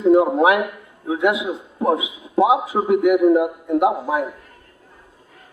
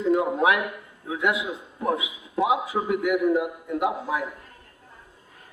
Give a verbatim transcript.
in your mind, you just spark should be there in the in the mind.